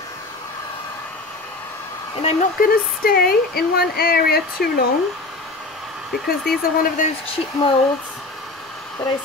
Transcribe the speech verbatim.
And I'm not going to stay in one area too long, because these are one of those cheap molds that I